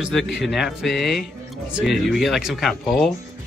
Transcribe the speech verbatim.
Here's the knafe. We get like some kind of pole.